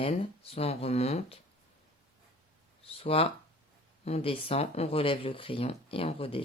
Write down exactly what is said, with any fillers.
soit on remonte, soit on descend, on relève le crayon et on redescend.